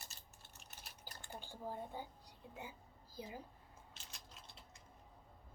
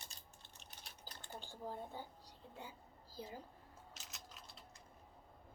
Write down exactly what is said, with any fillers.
Çok tatlı bu arada. Bu şekilde yiyorum.